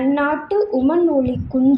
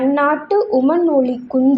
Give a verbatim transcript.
நன்னாட்டு உமணொலிக்குஞ்